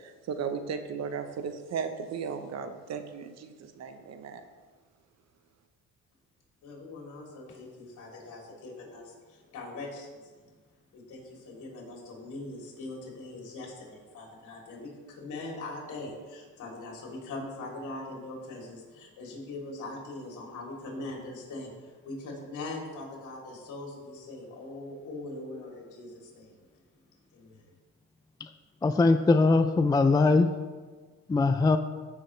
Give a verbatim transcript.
So, God, we thank you, Lord God, for this path that we on, God. We thank you in Jesus' name. Amen. Lord, we want to also thank you, Father God, for giving us directions. We thank you for giving us dominion still today as yesterday, Father God, that we can command our day, Father God. So we come, Father God, in your presence as you give us ideas on how we command this day. We command, Father God, that souls will be saved all over the world in Jesus' name. Amen. I thank God for my life, my health,